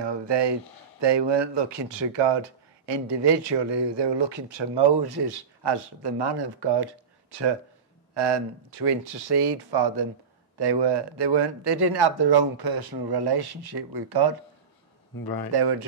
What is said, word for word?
You know, they, they weren't looking to God individually, they were looking to Moses as the man of God to um, to intercede for them. They were they weren't they didn't have their own personal relationship with God. Right. They were